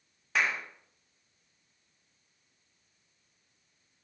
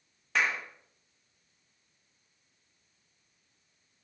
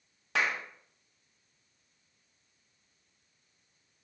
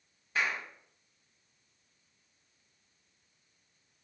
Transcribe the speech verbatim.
(no speech)